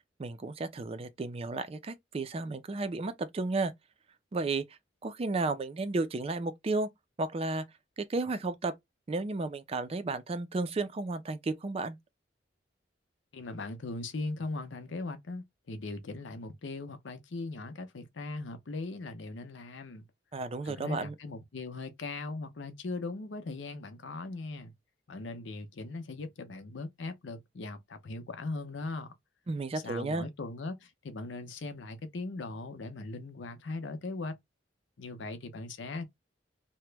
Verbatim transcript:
Mình cũng sẽ thử để tìm hiểu lại cái cách vì sao mình cứ hay bị mất tập trung nha. Vậy có khi nào mình nên điều chỉnh lại mục tiêu hoặc là cái kế hoạch học tập nếu như mà mình cảm thấy bản thân thường xuyên không hoàn thành kịp không bạn? Khi mà bạn thường xuyên không hoàn thành kế hoạch á, thì điều chỉnh lại mục tiêu hoặc là chia nhỏ các việc ra hợp lý là điều nên làm. À đúng rồi Bạn có đó thể đặt bạn. cái mục tiêu hơi cao hoặc là chưa đúng với thời gian bạn có nha. Bạn nên điều chỉnh, nó sẽ giúp cho bạn bớt áp lực và học tập hiệu quả hơn đó. Ừ, mình sẽ thử Sau nhá. mỗi tuần á, thì bạn nên xem lại cái tiến độ để mà linh hoạt thay đổi kế hoạch. Như vậy thì bạn sẽ